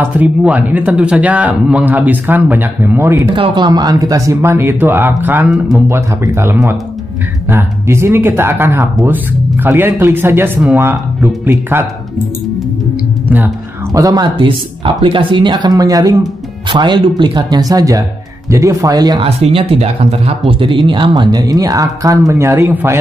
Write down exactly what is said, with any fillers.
ribuan. Ini tentu saja menghabiskan banyak memori. Dan kalau kelamaan kita simpan itu akan membuat H P kita lemot. Nah, di sini kita akan hapus. Kalian klik saja semua duplikat. Nah, otomatis aplikasi ini akan menyaring file duplikatnya saja. Jadi file yang aslinya tidak akan terhapus. Jadi ini aman ya. Ini akan menyaring file